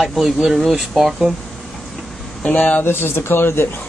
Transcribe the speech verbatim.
light blue glitter, really sparkling. And now this is the color that